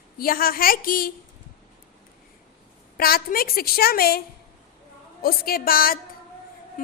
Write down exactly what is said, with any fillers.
यह है कि प्राथमिक शिक्षा में उसके बाद